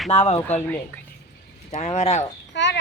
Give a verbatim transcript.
નાવા ઉકળીને જાનવર આવો